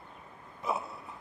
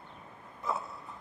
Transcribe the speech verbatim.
(no speech)